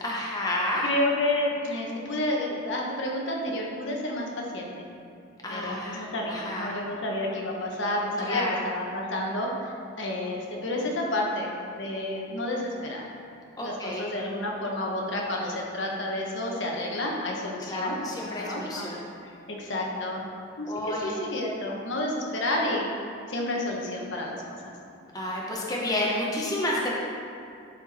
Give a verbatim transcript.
Ajá. Creo que eh, sí pude, eh, a tu pregunta anterior, pude ser más paciente, pero no sabía, ¿no? Ajá. Yo no sabía qué iba a pasar, no sabía qué Claro. estaba pasando, este, pero es esa parte de no desesperar. Las cosas de Okey. alguna forma u otra, cuando se trata de eso, se arreglan, hay solución, Claro, siempre hay ¿no? solución. Exacto. Así que sí, es Oye. cierto, no desesperar y siempre hay solución para las cosas. Ay, pues qué bien, muchísimas gra